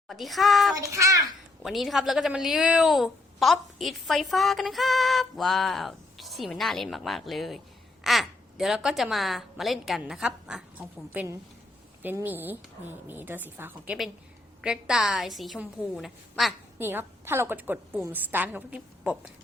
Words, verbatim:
สวัสดีครับสวัสดีค่ะวันนี้นะครับเราก็จะมารีวิวป๊อปอิทไฟฟ้ากันนะครับว้าวสีมันน่าเล่นมากๆเลยอ่ะเดี๋ยวเราก็จะมามาเล่นกันนะครับอ่ะของผมเป็นเป็นหมีนี่หมีตัวสีฟ้าของเก๊เป็นเกรกตายสีชมพูนะมานี่ครับถ้าเรากดกดปุ่ม start ครับที่ปบ